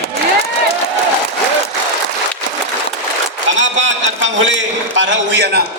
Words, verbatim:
Pangapat at panghuli, para uwian na.